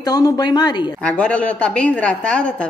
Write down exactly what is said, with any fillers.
então no banho-maria. Agora ela já tá bem hidratada, tá